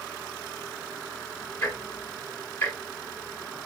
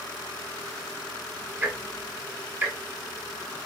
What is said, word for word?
(no speech)